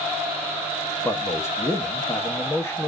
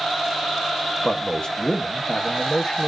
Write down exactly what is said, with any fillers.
But most women have an emotional